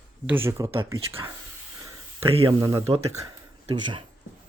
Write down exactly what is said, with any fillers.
Дуже крута пічка. Приємна на дотик. Дуже.